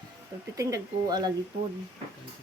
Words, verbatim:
Pagpiting dagpo alagi pod.